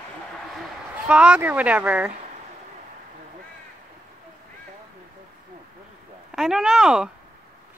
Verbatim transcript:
fog or whatever. I don't know.